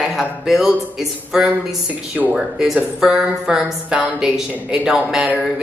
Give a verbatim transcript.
I have built is firmly secure. There's a firm, firm foundation. It don't matter if